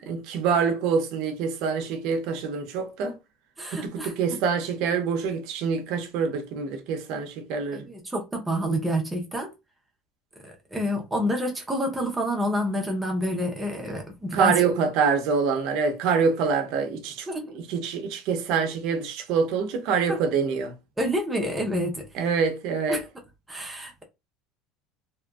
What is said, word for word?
E, kibarlık olsun diye kestane şekeri taşıdım çok da. Kutu kutu kestane şekerleri boşa gitti. Şimdi kaç paradır kim bilir kestane şekerleri. E, Çok da pahalı gerçekten. E, onlara çikolatalı falan olanlarından böyle e, biraz Karyoka tarzı olanlar. Evet, karyokalarda içi, çok- içi, içi kestane şekeri dışı çikolata olunca karyoka deniyor. öyle mi? Evet. Evet, evet.